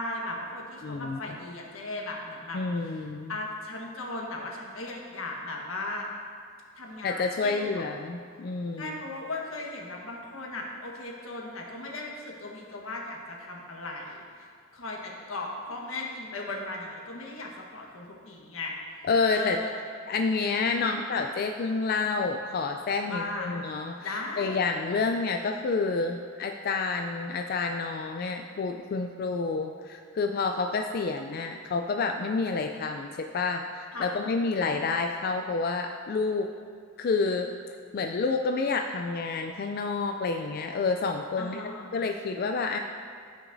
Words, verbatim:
แบบคนที่เขาแบบใฝ่ดีอะเจ๊แบบเหมือนแบอืบอ่ะมฉันจนแต่ว่าฉันก็ยังอยากแบบว่าทำงานอยากจะช่วยเหลือเพื่อให้เขาอืมใช่เพราะว่าอ้วนเคยเห็นแบบบางคนอ่ะโอเคจนแต่ก็ไม่ได้รู้สึกกระวีกระวาดอยากจะทำอะไรคอยแต่เกาะพ่อแม่กินไปวันๆอย่างนี้ก็ไม่ได้อยากสปอร์ตคนพวกนี้ไงเออเอแต่ออันเนี้ยน้องสาวเจ้เพิ่งเล่าขอแทรกนิว่าดนึงเนาะได้แต่อย่างเรื่องเนี่ยก็คืออาจารย์อาจารย์น้องเนี่ยครูคุณครูคือพอเขาเกษียณเนี่ยเขาก็แบบไม่มีอะไรทำใช่ปะแล้วก็ไม่ค่ะมีรายได้เข้าเพราะว่าลูกคือเหมือนลูกก็ไม่อยากทำงานข้างนอกอะไรอย่างเงี้ยเออสองคนเนี่ยอ๋อฮะก็เลยคิดว่าแบบ